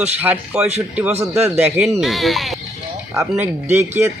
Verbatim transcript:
তো ষাট পঁয়ষট্টি বছর ধরে দেখেননি, আপনি দেখে